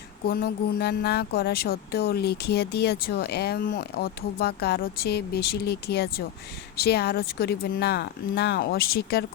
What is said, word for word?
কোনো গুনাহ না করা সত্ত্বেও লিখিয়া দিয়াছ, এম অথবা কারো চেয়ে বেশি লিখিয়াছ, সে আরজ করিবে না, না অস্বীকার